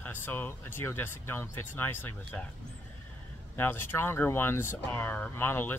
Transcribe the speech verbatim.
Uh, so a geodesic dome fits nicely with that. Now the stronger ones are monolithic.